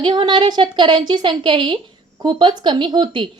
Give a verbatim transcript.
होणाऱ्या शेतकऱ्यांची संख्या ही खूपच कमी होती।